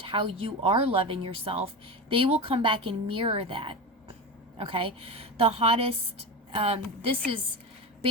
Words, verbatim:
how you are loving yourself, they will come back and mirror that. Okay? The hottest, um, this is